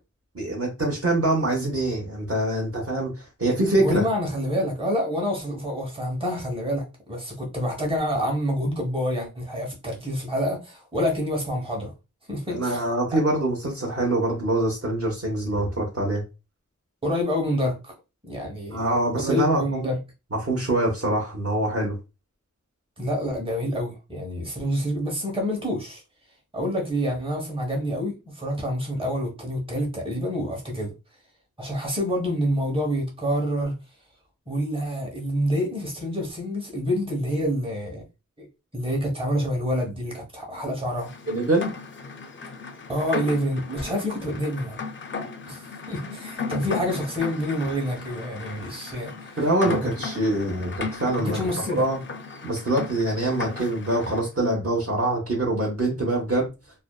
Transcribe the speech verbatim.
بي- ما انت مش فاهم بقى هم عايزين ايه، انت انت فاهم، هي في فكره. والمعنى خلي بالك، اه لا وانا وصل- ف- فهمتها خلي بالك، بس كنت محتاج اعمل مجهود جبار يعني الحقيقه في التركيز في الحلقه، ولكني بسمع محاضره. ما في برضه مسلسل حلو برضه اللي هو ذا سترينجر سينجز اللي هو اتفرجت عليه. قريب قوي من دارك، يعني اه بس ده قريب قوي من مفهوم، دارك. مفهوم شويه بصراحه ان هو حلو. لا لا جميل قوي يعني سترينجر، بس ما كملتوش. اقول لك ليه، يعني انا مثلا عجبني قوي واتفرجت على الموسم الاول والثاني والثالث تقريبا ووقفت كده، عشان حسيت برضو ان الموضوع بيتكرر. واللي اللي مضايقني في سترينجر سينجز البنت اللي هي اللي, اللي هي كانت عامله شبه الولد دي اللي كانت حلقه شعرها. إليفن. اه إليفن، مش عارف ليه كنت بتضايق منها. كان في حاجه شخصيه بيني وما بينها كده يعني مش في الأول ما كانتش، كانت ما كانتش فعلا ممثله. مفكرة، بس دلوقتي يعني أما كبرت بقى وخلاص طلعت بقى وشعرها كبر وبقت بنت بقى بجد،